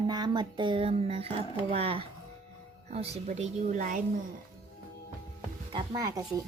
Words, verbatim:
น้ำมาเติมนะคะเพราะว่าเอาสิบได้อยู่หลายมือกลับมาก็สิ